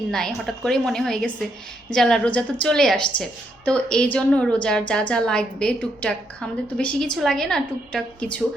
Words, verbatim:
নাই, হঠাৎ করেই মনে হয়ে গেছে যে আল্লাহর রোজা তো চলে আসছে, তো এই জন্য রোজার যা যা লাগবে টুকটাক, আমাদের তো বেশি কিছু লাগে না, টুকটাক কিছু